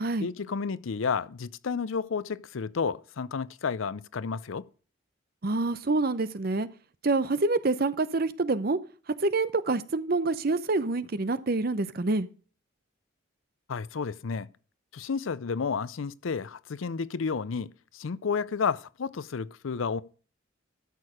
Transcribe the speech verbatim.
地はい。域コミュニティや自治体の情報をチェックすると参加の機会が見つかりますよ。ああ、そうなんですね。じゃあ初めて参加する人でも発言とか質問がしやすい雰囲気になっているんですかね。はい、そうですね。初心者でも安心して発言できるように進行役がサポートする工夫が多